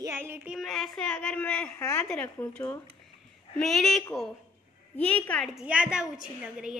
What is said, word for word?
Reality में ऐसे अगर मैं हाथ रखूं तो मेरे को ये कार्ड ज़्यादा ऊंची लग रही है।